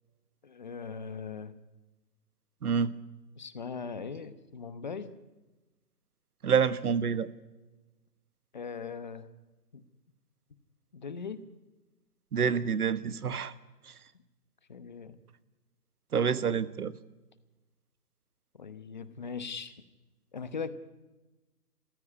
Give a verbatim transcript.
آه، امم اسمها ايه، مومباي؟ لا لا مش مومباي لا. آه، دلهي. دلهي دلهي صح. اوكي. طب اسأل انت يلا. طيب ماشي. انا كده